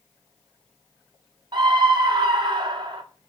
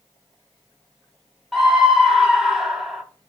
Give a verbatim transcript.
(no speech)